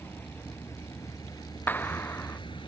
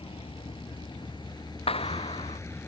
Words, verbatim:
(no speech)